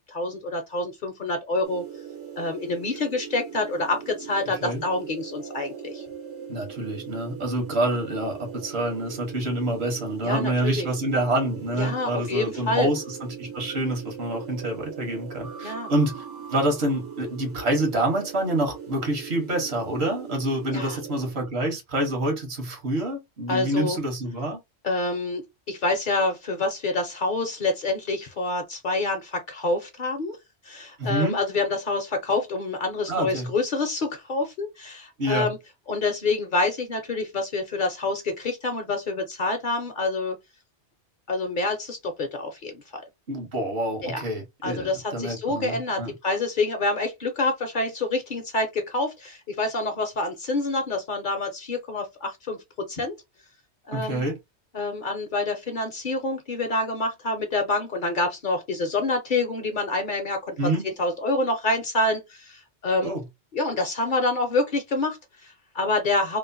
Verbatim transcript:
tausend oder tausendfünfhundert Euro ähm, in 'ne Miete gesteckt hat oder abgezahlt hat. Das Okay. darum ging's uns eigentlich. Natürlich, ne? Also, grade, ja, abbezahlen ist natürlich dann immer besser, ne? Da Ja, hat man ja richtig natürlich. was in der Hand, ne? Ja, Grade auf so jeden so 'n Fall. Haus ist natürlich was Schönes, was man auch hinterher weitergeben kann. Ja. Und war das denn äh, die Preise damals waren ja noch wirklich viel besser, oder? Also, wenn du das Ja. jetzt mal so vergleichst, Preise heute zu früher, wie wie nimmst du Also, das so wahr? ähm, ich weiß ja, für was wir das Haus letztendlich vor zwei Jahren verkauft haben. Ähm, Mhm. also, wir haben das Haus verkauft, um 'n anderes, Ah, neues, okay. größeres zu kaufen. Ja. Ähm, und deswegen weiß ich natürlich, was wir für das Haus gekriegt haben und was wir bezahlt haben. Also also, mehr als das Doppelte auf jeden Fall. Boah, wow, Ja, okay. also, Ja, das hat da sich merkt so man, ne? geändert, die Ja. Preise. Deswegen wir haben echt Glück gehabt, wahrscheinlich zur richtigen Zeit gekauft. Ich weiß auch noch, was wir an Zinsen hatten. Das waren damals vier Komma f fünfundachtzig Prozent ähm, Okay. ähm, an bei der Finanzierung, die wir da gemacht haben mit der Bank. Und dann gab's noch diese Sondertilgung, die man einmal im Jahr konnte man Mhm. zehntausend Euro noch reinzahlen. Ähm, Oh. ja, und das haben wir dann auch wirklich gemacht. Aber der Hau